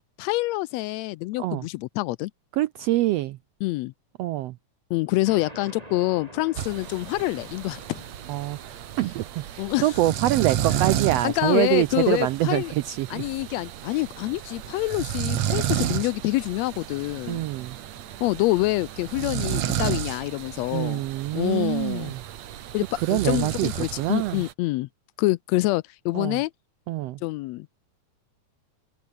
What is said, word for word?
파일럿의 능력도 어, 무시 못하거든. 그렇지. 음, 어, 음, 그래서 약간 조금 프랑스는 좀 화를 내, 인도한테. 어. 그 뭐 화를 낼 것까지야. 아까 왜, 자기네들이 그, 제대로 왜 만들면 파일, 되지. 아니, 이게 아니, 아니, 아니지. 파일럿이, 파일럿의 능력이 되게 중요하거든. 음, 어, 너 왜 이렇게 훈련이 그따위냐, 이러면서. 음, 어. 그래서 파- 그런 좀, 맥락이 조금 그렇지. 응, 있었구나. 응, 응. 그, 그래서 요번에 어, 어, 좀